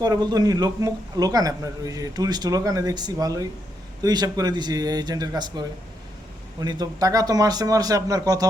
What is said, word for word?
পরে বলতো উনি লোক মুখ লোকানে আপনার ওই যে ট্যুরিস্ট লোকানে দেখছি ভালোই, তো হিসাব করে দিছি এজেন্টের কাজ করে। উনি তো টাকা তো মারছে মারছে আপনার কথা